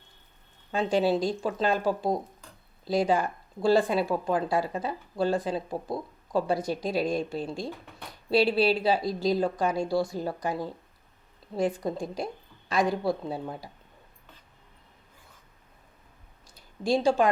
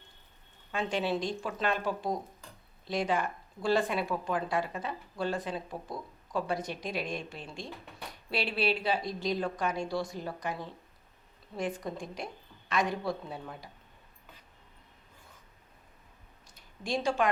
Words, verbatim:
అంతేనండి. పుట్నాల పప్పు లేదా గుల్ల శనగపప్పు అంటారు కదా, గుల్ల శనగపప్పు కొబ్బరి చట్నీ రెడీ అయిపోయింది. వేడి వేడిగా ఇడ్లీల్లో కానీ దోశల్లో కానీ వేసుకొని తింటే అదిరిపోతుంది అన్నమాట. దీంతో పాటు